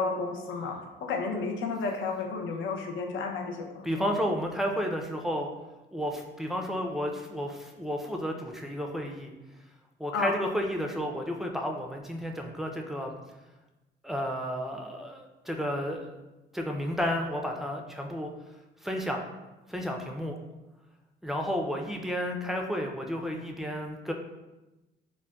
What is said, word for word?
公司呢？我感觉你们一天都在开会，根本就没有时间去安排这些活动。比方说我们开会的时候，我比方说我我我负责主持一个会议，我开这个会议的时候，我就会把我们今天整个这个呃这个这个名单，我把它全部分享分享屏幕，然后我一边开会，我就会一边跟